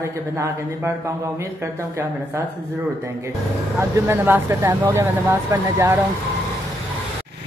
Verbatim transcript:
के बना के नहीं पढ़ पाऊंगा। उम्मीद करता हूँ कि आप मेरा साथ जरूर देंगे। अब जो मैं नमाज का टाइम हो गया, मैं नमाज पढ़ने जा रहा हूँ।